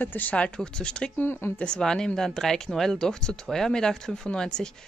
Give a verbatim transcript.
das Schaltuch zu stricken und das waren ihm dann drei Knäuel doch zu teuer mit acht fünfundneunzig.